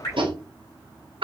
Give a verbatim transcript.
(no speech)